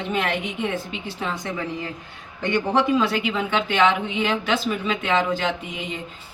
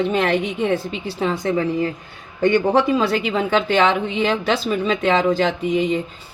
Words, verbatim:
समझ में आएगी कि रेसिपी किस तरह से बनी है। और ये बहुत ही मज़े की बनकर तैयार हुई है, दस मिनट में तैयार हो जाती है ये।